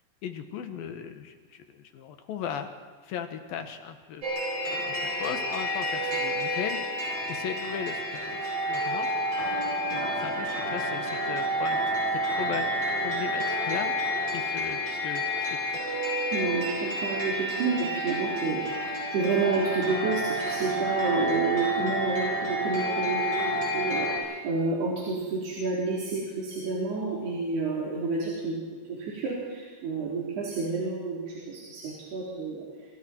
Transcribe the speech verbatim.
Et du coup, je me je je je me retrouve à faire des tâches un peu dans ce poste, en même temps faire ces nouvelles et ces nouvelles super super urgentes. Heu, c'est un peu, je sais pas, c'est cette, heu, problématique cette proba problématique-là qui se qui se qui se crée. Ouais, je comprends effectivement, finalement, tu es tu es vraiment entre deux postes, tu sais pas, heu, comment comment t'organiser, heu, entre ce que tu as laissé précédemment et heu, on va dire ton ton futur. Heu, donc là, c'est vraiment, je pense que c'est à toi de